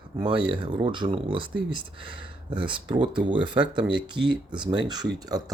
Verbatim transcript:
має вроджену властивість спротиву ефектам, які зменшують атаку.